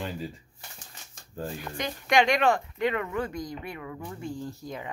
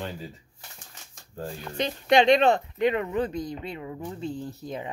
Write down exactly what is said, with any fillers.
Minded. See that little little ruby, little ruby in here.